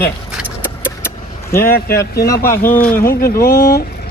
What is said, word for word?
એ કેપ્ચીના પાસે શું કીધું